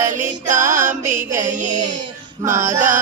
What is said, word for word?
லலிதாம்பிகையே மாதா